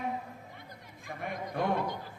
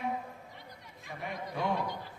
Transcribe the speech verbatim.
समय दो।